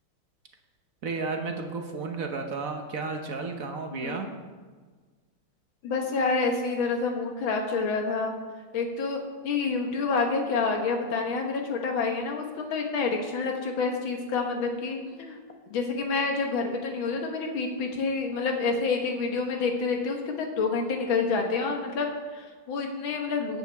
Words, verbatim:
अरे यार, मैं तुमको फोन कर रहा था। क्या हाल चाल, कहाँ हो भैया? हम्म। बस यार ऐसे ही थोड़ा सा मूड खराब चल रहा था। एक तो ये यूट्यूब आ गया, क्या आ गया पता नहीं यार। मेरा छोटा भाई है ना, उसको मतलब इतना एडिक्शन लग चुका है इस चीज का, मतलब कि जैसे कि मैं जब घर पे तो नहीं होती तो मेरी पीठ पीछे मतलब ऐसे एक एक वीडियो में देखते देखते उसके अंदर दो घंटे निकल जाते हैं। और मतलब वो इतने मतलब